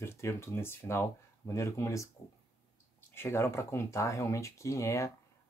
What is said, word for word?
verteram tudo nesse final, a maneira como eles chegaram para contar realmente quem é